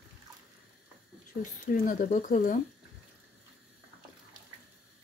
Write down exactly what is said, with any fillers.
Şu suyuna da bakalım.